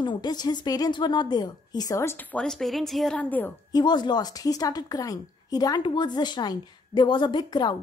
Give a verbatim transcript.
He noticed his parents were not there. He searched for his parents here and there. He was lost. He started crying. He ran towards the shrine. There was a big crowd.